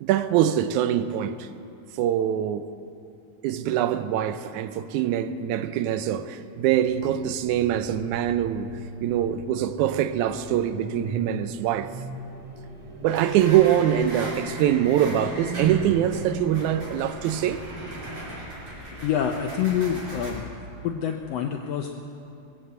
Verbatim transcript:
That was the turning point for his beloved wife and for King Ne- Nebuchadnezzar, where he got this name as a man who, you know, it was a perfect love story between him and his wife. But I can go on and uh, explain more about this. Anything else that you would like love to say? Yeah, I think you uh, put that point across